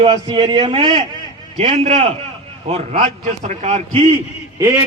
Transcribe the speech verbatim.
आदिवासी area में केंद्र और राज्य सरकार की एक